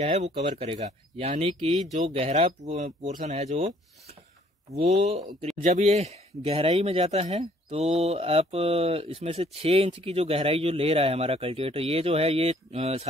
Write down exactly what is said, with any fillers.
क्या है वो कवर करेगा, यानी कि जो गहरा पोर्शन है जो वो जब ये गहराई में जाता है तो आप इसमें से छः इंच की जो गहराई जो ले रहा है हमारा कल्टीवेटर, ये जो है ये